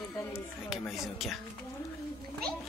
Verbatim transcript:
Aqui é mais um aqui, ó.